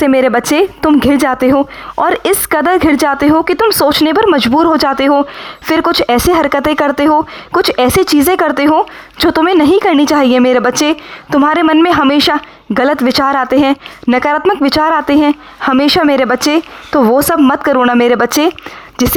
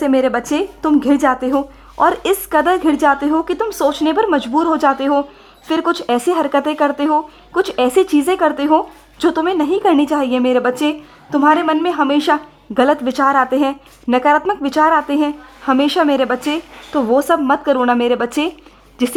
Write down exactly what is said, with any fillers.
से मेरे बच्चे तुम घिर जाते हो और इस कदर घिर जाते हो कि तुम सोचने पर मजबूर हो जाते हो। फिर कुछ ऐसी हरकतें करते हो, कुछ ऐसी चीज़ें करते हो जो तुम्हें नहीं करनी चाहिए। मेरे बच्चे, तुम्हारे मन में हमेशा गलत विचार आते हैं, नकारात्मक विचार आते हैं हमेशा मेरे बच्चे, तो वो सब मत करो ना मेरे बच्चे।